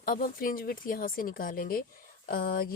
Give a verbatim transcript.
अब हम fringe width यहाँ से निकालेंगे। आ,